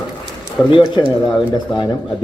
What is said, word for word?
പ്രതിപക്ഷ നേതാവിൻ്റെ സ്ഥാനം